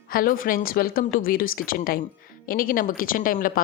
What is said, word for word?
Hello friends, welcome to வீருஸ் kitchen time. இன்றைக்கி நம்ம kitchen டைமில் பார்க்க